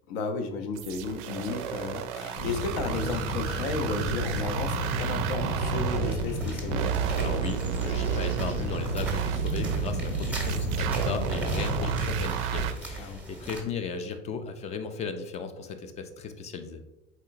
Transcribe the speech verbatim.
Bah oui, j'imagine qu'il y a une équilibre, heu, et est-ce que tu as un exemple concret où, heu, dire finalement c'est très important selon l'espèce de cellulaire? Alors oui, le gypaète barbu dans les Alpes est sauvé grâce à la production de ce spermata et à rien qui très planifié. Ah Et OK. prévenir et agir tôt a fait vraiment fait la différence pour cette espèce très spécialisée.